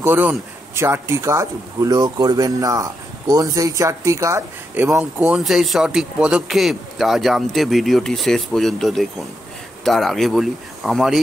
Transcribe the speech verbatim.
করুন চারটি কাজ ভুলও করবেন না। কোন সেই চারটি কাজ এবং কোন সেই সঠিক পদক্ষেপ তা জানতে ভিডিওটি শেষ পর্যন্ত দেখুন। তার আগে বলি, আমার